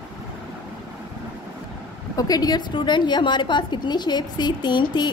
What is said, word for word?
Okay dear student, ये हमारे पास कितनी शेप थी? तीन थी।